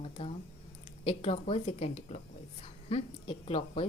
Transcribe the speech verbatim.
आता एक क्लॉकवाईज एक अँटी क्लॉकवाईज. एक क्लॉकवाईज